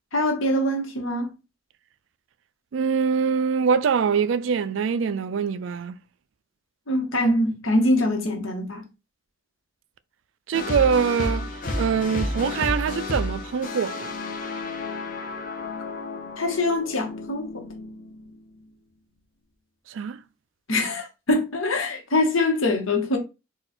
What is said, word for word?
还有别的问题吗？嗯，我找一个简单一点的问你吧。嗯，赶赶紧找个简单的吧。这个，嗯，红孩儿它是怎么喷火的？它是用脚喷火的，啥？它是用嘴巴喷。